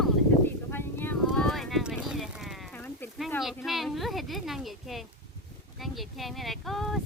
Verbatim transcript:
สติก็พยายามโอ้ยนางแบบนี้เลยค่ะให้มันเป็นนั่งเหยียดแข้งหรือเห็ดดินางเหยียดแข้งนางเหยียดแข้งนี่แหละก็